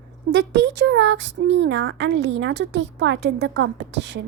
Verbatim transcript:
The teacher asked Nina and Lena to take part in the competition.